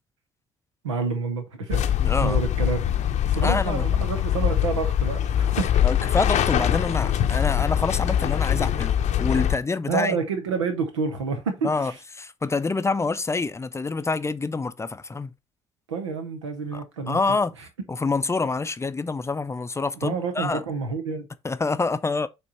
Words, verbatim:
معلم والله كفايه اه هذا الكلام. بس انا لما بس انا بتاع ضغط بقى. كفايه ضغط. وبعدين انا انا انا خلاص عملت اللي انا عايز اعمله والتقدير بتاعي. انا كده كده بقيت دكتور خلاص. اه والتقدير بتاعي ما هوش سيء. انا التقدير بتاعي جيد جدا مرتفع فاهم. طيب يا عم انت عايز ايه اكتر من كده؟ اه اه وفي المنصوره معلش جيد جدا مرتفع في المنصوره في اه طب رقم اه رقم مهول يعني.